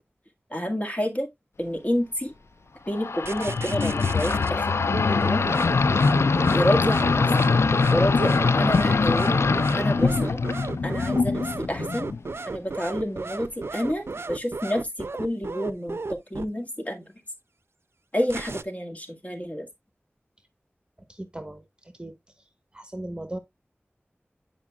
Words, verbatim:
أهم حاجة إن أنتِ بينِك وبين ربنا لمّا تقعدي آخر كل اليوم تبقي راضية عن نفسِك، وراضية أنا باحاول، أنا باسعى، أنا عايزة نفسي أحسن، أنا باتعلم من غلطي، أنا باشوف نفسي كل يوم من تقييم نفسي أنا كويسة، أي حاجة تانية أنا مش شايفاها ليها لازمة. أكيد طبعًا، أكيد. حاسة إن الموضوع